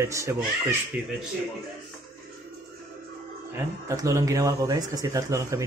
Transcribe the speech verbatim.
vegetable, crispy vegetable guys. Ayan, tatlo lang ginawa ko guys kasi tatlo lang kami